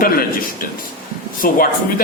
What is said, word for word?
resistance. So what will be the